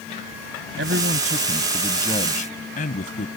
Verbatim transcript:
Everyone took him to the judge, and with good